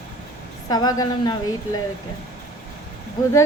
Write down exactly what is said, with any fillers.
செவ்வாய்க்கிழமை நான் வீட்டில் இருக்கேன். புத